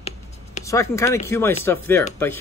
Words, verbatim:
So I can kind of cue my stuff there. But